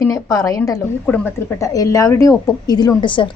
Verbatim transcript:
പിന്നെ പറയണ്ടല്ലോ, ഈ കുടുംബത്തിൽപ്പെട്ട എല്ലാവരുടെയും ഒപ്പം ഇതിലുണ്ട് സർ.